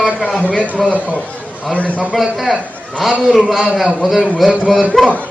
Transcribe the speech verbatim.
உயர்த்துவதற்கும் அவருடைய சம்பளத்தை நானூறு ரூபாக உதவி உயர்த்துவதற்கும்